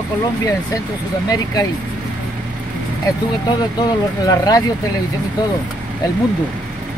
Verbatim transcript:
Colombia, en Centro, Sudamérica, y estuve todo, todo, la radio, televisión y todo, el mundo.